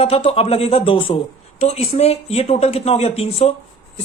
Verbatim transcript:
था तो अब लगेगा दो सौ, तो इसमें ये टोटल कितना हो गया तीन सौ।